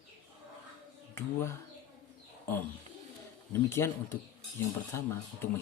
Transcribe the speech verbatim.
dua ohm. Demikian untuk yang pertama, untuk